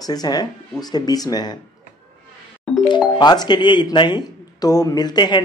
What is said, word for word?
Boxes हैं उसके बीच में है। आज के लिए इतना ही, तो मिलते हैं